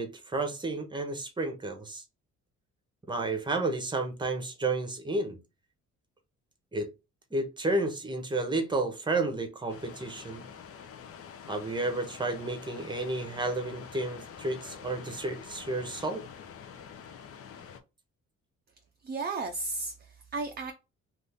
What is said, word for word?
with frosting and sprinkles. My family sometimes joins in. It it turns into a little friendly competition. Have you ever tried making any Halloween themed treats or desserts yourself? Yes, I